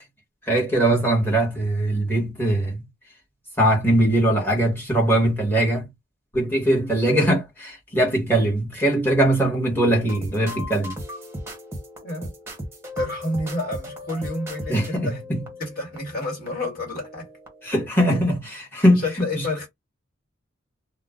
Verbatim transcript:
تخيل كده مثلا طلعت البيت الساعة اتنين بالليل ولا حاجة، بتشرب مية من التلاجة، كنت تقفل التلاجة تلاقيها بتتكلم. تخيل التلاجة مثلا ممكن تقول لك ايه وهي بتتكلم. آه، ارحمني بقى، مش كل يوم بالليل تفتح تفتحني خمس مرات ولا حاجة. مش هتلاقي فرق.